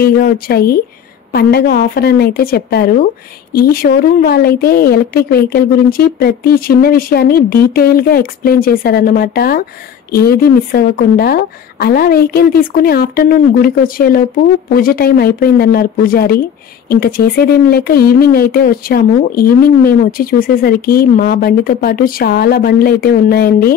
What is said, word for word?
ఫ్రీగా వచ్చాయి, పండగ ఆఫర్ అని అయితే చెప్పారు. ఈ షోరూమ్ వాళ్ళైతే ఎలక్ట్రిక్ వెహికల్ గురించి ప్రతి చిన్న విషయాన్ని డీటెయిల్గా ఎక్స్ప్లెయిన్ చేశారన్నమాట, ఏది మిస్ అవ్వకుండా. అలా వెహికల్ తీసుకుని ఆఫ్టర్నూన్ గుడికి వచ్చేలోపు పూజ టైం అయిపోయిందన్నారు పూజారి. ఇంకా చేసేదేం లేక ఈవినింగ్ అయితే వచ్చాము. ఈవినింగ్ మేము వచ్చి చూసేసరికి మా బండితో పాటు చాలా బండ్లు అయితే ఉన్నాయండి.